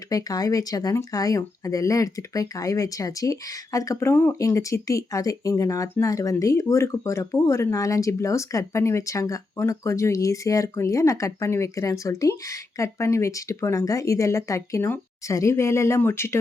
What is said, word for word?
போய் காய வச்சா தானே காயும். அதெல்லாம் எடுத்துகிட்டு போய் காய வச்சாச்சு. அதுக்கப்புறம் எங்கள் சித்தி, அது எங்கள் நாத்தனார் வந்து ஊருக்கு போகிறப்போ ஒரு நாலஞ்சு ப்ளவுஸ் கட் பண்ணி வச்சாங்க. உனக்கு கொஞ்சம் ஈஸியாக இருக்கும் இல்லையா, நான் கட் பண்ணி வைக்கிறேன்னு சொல்லிட்டு கட் பண்ணி வச்சுட்டு போனாங்க. இதெல்லாம் தைக்கணும். சரி, வேலையெல்லாம் முடிச்சுட்டு